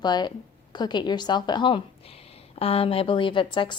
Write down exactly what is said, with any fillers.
but cook it yourself at home. Um, I believe it's ex